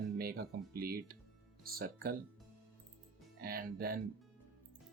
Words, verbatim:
and make a complete circle, and then